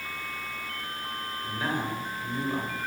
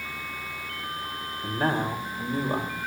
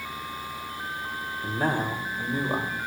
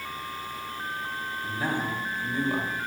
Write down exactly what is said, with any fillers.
Now, move on.